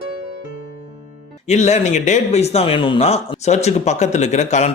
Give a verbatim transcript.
இல்லை நீங்கள் date wise தான் வேணும்னா சர்ச்சுக்கு பக்கத்தில் இருக்கிற கலண்டர்